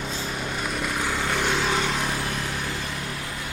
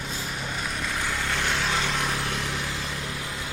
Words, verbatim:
(no speech)